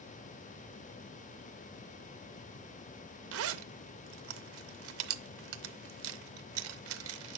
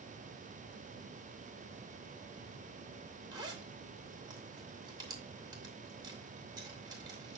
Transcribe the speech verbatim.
(no speech)